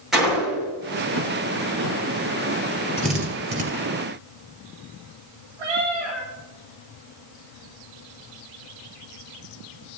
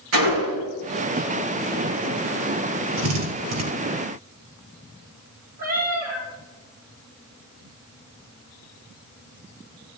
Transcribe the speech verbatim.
(no speech)